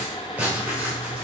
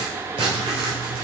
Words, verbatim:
(no speech)